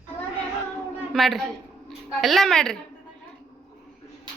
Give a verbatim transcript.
ಮಾಡ್ರಿ ಎಲ್ಲ ಮಾಡ್ರಿ.